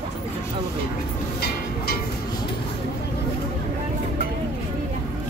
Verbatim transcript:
It's elevated.